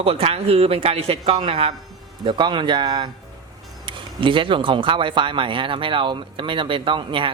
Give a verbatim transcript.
กดค้างคือเป็นการรีเซ็ตกล้องนะครับเดี๋ยวกล้องมันจะรีเซ็ตส่วนของค่า Wi-Fi ใหม่ฮะทำให้เราจะไม่จำเป็นต้องเนี่ยฮะ